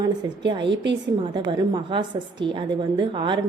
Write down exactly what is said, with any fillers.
சஷ்டி ஐப்பசி மாதம் வரும் மகா சஷ்டி. அது வந்து ஆறு